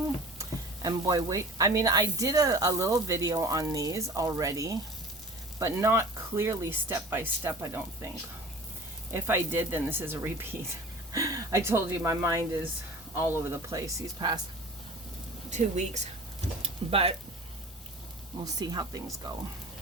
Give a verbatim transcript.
And boy, wait, I mean, I did a, a little video on these already, but not clearly step by step, I don't think. If I did, then this is a repeat. I told you my mind is all over the place these past two weeks, but we'll see how things go.